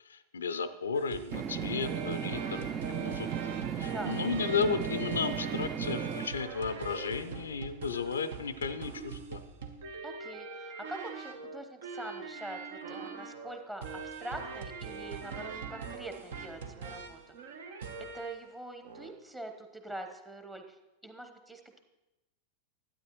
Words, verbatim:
Без опоры на цвет, ритм, музыку. Да. Но иногда вот именно абстракция включает воображение и вызывает уникальные чувства. Окей. А как вообще художник сам решает, вот, э, насколько абстрактной или, наоборот, конкретной делать свою работу? Это его интуиция тут играет свою роль? Или, может быть, есть какие-то